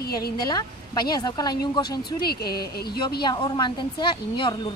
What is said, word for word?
egin dela, baina ez daukala inungo zentzurik hilobia hor mantentzea inor lur